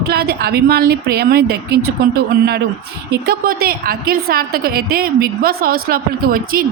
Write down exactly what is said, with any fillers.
కోట్లాది అభిమానుల్ని ప్రేమని దక్కించుకుంటూ ఉన్నాడు. ఇకపోతే అఖిల్ సార్థక్ అయితే బిగ్ బాస్ హౌస్ లోపలికి వచ్చి